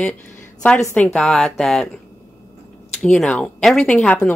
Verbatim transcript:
So I just thank God that, you know, everything happened the